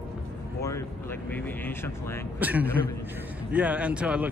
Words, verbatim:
Or like maybe ancient language. That would be interesting. Yeah, until I look